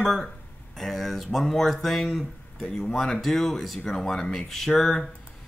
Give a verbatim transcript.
Remember, as one more thing that you want to do is you're going to want to make sure